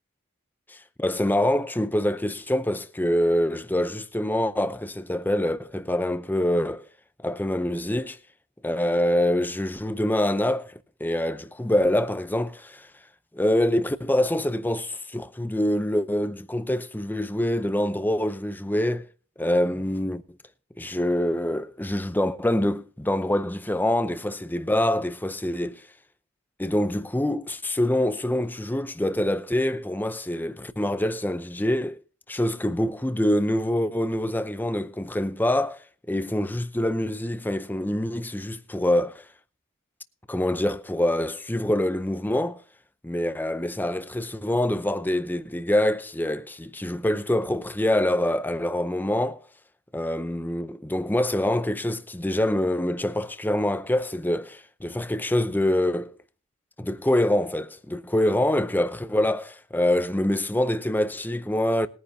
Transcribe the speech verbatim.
Bah, c'est marrant que tu me poses la question parce que je dois justement, après cet appel, euh, préparer un peu, euh, un peu ma musique. Euh, je joue demain à Naples et euh, du coup, bah, là, par exemple, euh, les préparations, ça dépend surtout de, le- du contexte où je vais jouer, de l'endroit où je vais jouer. Euh, je, je joue dans plein de, d'endroits différents. Des fois, c'est des bars, des fois, c'est et donc, du coup, selon, selon où tu joues, tu dois t'adapter. Pour moi, c'est primordial, c'est un D J. Chose que beaucoup de nouveaux, nouveaux arrivants ne comprennent pas. Et ils font juste de la musique, enfin, ils font, ils mixent juste pour, euh, comment dire, pour euh, suivre le, le mouvement. Mais, euh, mais ça arrive très souvent de voir des, des, des gars qui, euh, qui, qui jouent pas du tout approprié à leur, euh, à leur moment. Euh, donc moi, c'est vraiment quelque chose qui déjà me, me tient particulièrement à cœur, c'est de, de faire quelque chose de de cohérent en fait, de cohérent. Et puis après, voilà, euh, je me mets souvent des thématiques. Moi,